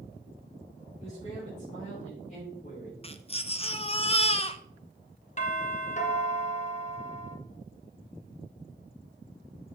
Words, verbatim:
Miss Graham smiled and, and queried,